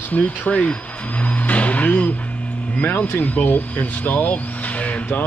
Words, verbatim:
This new trade, the new mounting bolt installed, and Don